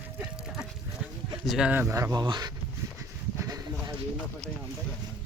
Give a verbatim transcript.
जय भैरव बाबा।